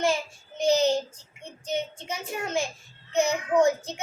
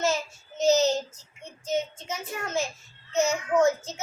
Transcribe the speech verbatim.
chicken से हमें whole chicken